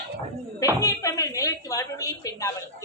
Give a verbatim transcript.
பெண்ணே தமிழ் நிலைத்து வாழ்வுகளில் பெண்ணாவல்.